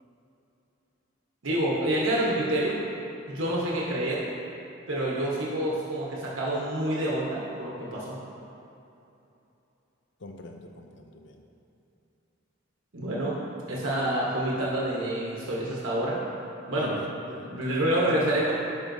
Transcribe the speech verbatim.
Digo, el día del adulterio, yo no sé qué creer, pero yo sigo como que sacado muy de onda por lo que pasó. Comprendo, comprendo bien. Bueno, esa fue mi tanda de historias hasta ahora. Bueno, Muy bien, muy bien. luego regresaremos